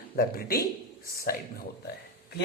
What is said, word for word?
Liability side में होता है।